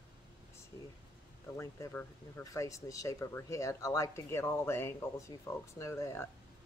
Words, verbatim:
See the length of her, you know, her face and the shape of her head. I like to get all the angles, you folks know that.